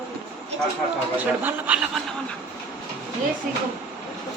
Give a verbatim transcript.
ভালো ভালো ভালো ভালো